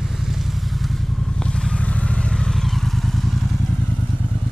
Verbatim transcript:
(no speech)